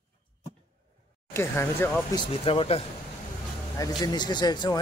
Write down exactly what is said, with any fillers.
के हामी चाहिँ अफिस भित्रबाट अहिले चाहिँ निस्किसकेका छौँ है।